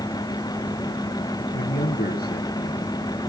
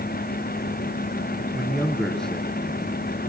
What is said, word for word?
When younger, said